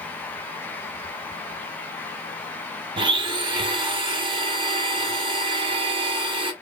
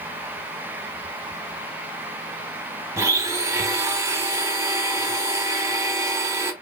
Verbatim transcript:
(no speech)